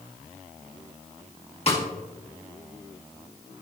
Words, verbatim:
(no speech)